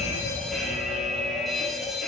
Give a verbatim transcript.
(no speech)